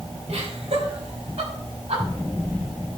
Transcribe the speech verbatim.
(no speech)